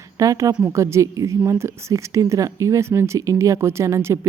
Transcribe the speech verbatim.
doctor of Mukherjee ఈ month సిక్స్టీన్త్న US నుంచి ఇండియాకు వచ్చానని చెప్పి